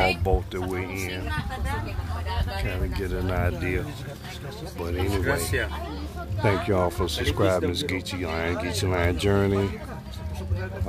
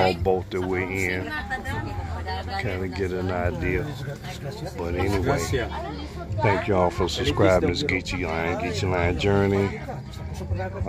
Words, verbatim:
on boat that we're in, kind of get an idea. But anyway, thank y'all for subscribing to Geechee Lion, Geechee Lion Journey.